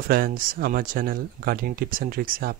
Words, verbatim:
friends, আমার channel gardening tips and ট্রিক্সে